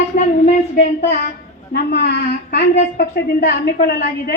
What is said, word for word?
National women's day ಅಂತ ನಮ್ಮ ಕಾಂಗ್ರೆಸ್ ಪಕ್ಷದಿಂದ ಹಮ್ಮಿಕೊಳ್ಳಲಾಗಿದೆ.